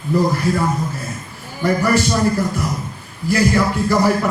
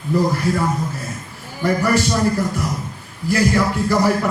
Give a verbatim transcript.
लोग हैरान हो गए। मैं भविष्यवाणी करता हूँ, यही आपकी गवाही पर